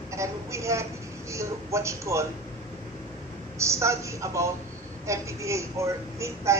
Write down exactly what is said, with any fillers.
and we have here what you call study about M P B A or meantime